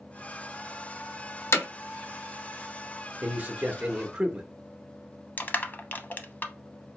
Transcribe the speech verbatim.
Can you suggest any improvement?